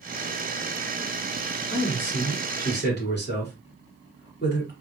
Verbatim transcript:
I haven't seen it, she said to herself. Whether